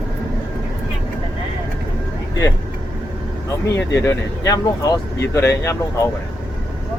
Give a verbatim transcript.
เดี๋ยวเรามีเดี๋ยวเดี๋ยวนี้ย่ำลงเขาบีบตัวใดย่ำลงเขาไป